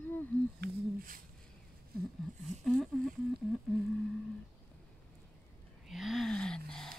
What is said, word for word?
Yan.